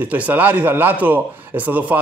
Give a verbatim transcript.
I tuoi salari, tra l'altro, è stato fatto